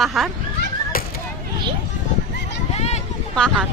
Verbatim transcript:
পাহাড় পাহাড়